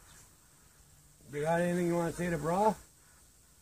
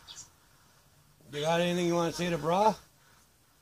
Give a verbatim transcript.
You got anything you want to say to Bra?